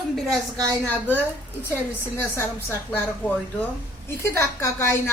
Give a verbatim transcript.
Biraz kaynadı. İçerisine sarımsakları koydum. iki dakika kaynadı.